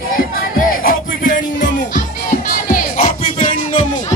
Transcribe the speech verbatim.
Happy Bennamu. Happy Bennamu.